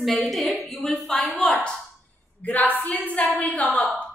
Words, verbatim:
melted, you will find what? Grasslands that will come up.